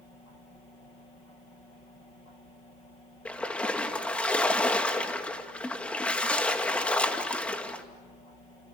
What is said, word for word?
(no speech)